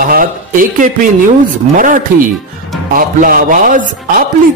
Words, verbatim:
आहात AKP news Marathi, आपला आवाज आपली